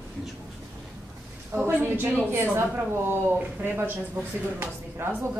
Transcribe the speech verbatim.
fizičkog osoba. Pokojnik je zapravo prebačen zbog sigurnosnih razloga.